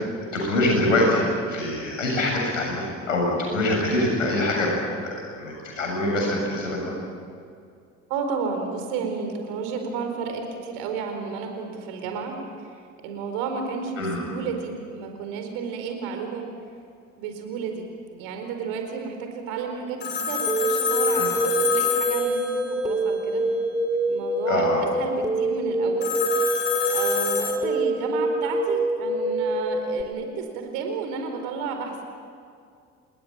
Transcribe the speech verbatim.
التكنولوجيا دلوقتي في أي حاجة بتتعلميها أو التكنولوجيا فادتِك في أي حاجة إنِّك تتعلميه مثلًا في الزمن ده؟ آه طبعًا، بُص يعني التكنولوجيا طبعًا فرقت كتير أوي عن ما أنا كنت في الجامعة، الموضوع ما كانش إمم. بالسهولة دي، ما كناش بنلاقي المعلومة بالسهولة دي، يعني أنت دلوقتي محتاج تتعلم حاجات جديدة بتخش تدوّر على النت وتلاقي حاجة على اليوتيوب وخلاص على كده، الموضوع آه. أسهل بكتير من الأول. آآ وقت الجامعة بتاعتي كان النت استخدامه إن أنا باطلّع بحث.